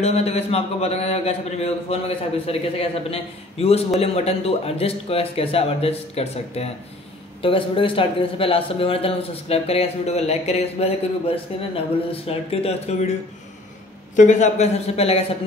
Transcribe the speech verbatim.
Video में तो कैसे मैं आपको बताऊंगा कैसे अपने वीवो के फोन में कैसे आप इस तरीके से कैसे अपने यूएस वॉल्यूम बटन तो एडजस्ट को कैसे आप एडजस्ट कर सकते हैं। तो कैसे वीडियो को स्टार्ट करने से पहले आज सब हमारे चैनल को सब्सक्राइब करेगा, इस वीडियो को लाइक करेगा, इस पहले कोई भी बस करना ना बोलो स्टार्ट करते हैं आज का वीडियो। तो कैसे आपका सबसे पहले कैसे अपने